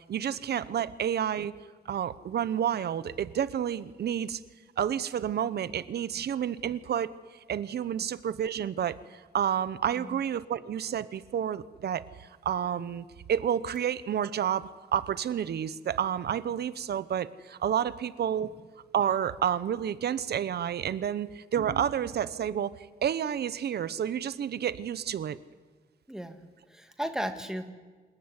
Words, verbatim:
You just can't let A I uh, run wild. It definitely needs, at least for the moment, it needs human input and human supervision. But um, I agree with what you said before that um, it will create more job opportunities. That um, I believe so, but a lot of people are um, really against A I, and then there are others that say, well, A I is here, so you just need to get used to it. Yeah, I got you.